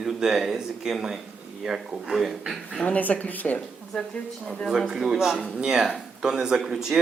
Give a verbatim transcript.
людей, з якими якоби... Вони заключили. Заключені. Заключені. Ні, то не заключили.